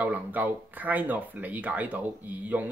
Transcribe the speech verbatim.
又能夠 kind of 理解到，而用